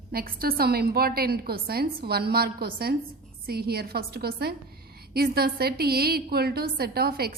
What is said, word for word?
Next, some important questions, one mark questions. See here, first question. Is the set A equal to set of x